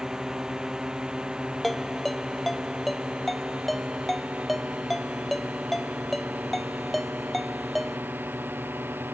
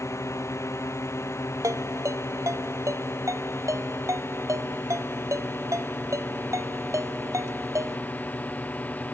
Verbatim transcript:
(no speech)